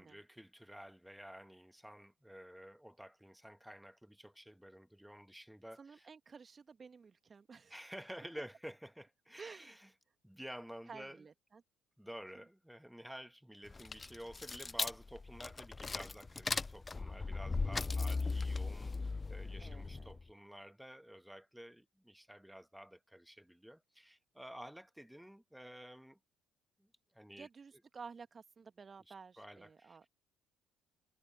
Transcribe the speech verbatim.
kültürel veya, hani, insan, eee, odaklı, insan kaynaklı birçok şey barındırıyor. Onun dışında Sanırım en karışığı da benim ülkem. Öyle mi? Bir Her anlamda milletten. doğru. Eee, hani, her milletin bir şeyi olsa bile bazı toplumlar tabii ki biraz daha karışık toplumlar, biraz daha tarihi yoğun, eee, yaşamış Evet. toplumlarda özellikle işler biraz daha da karışabiliyor. Aaa, ahlak dedin, emm, hani, Ya, ı dürüstlük, ahlak aslında beraber, ahlak. eee, a